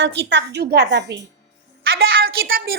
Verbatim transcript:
Alkitab juga tapi. Ada Alkitab di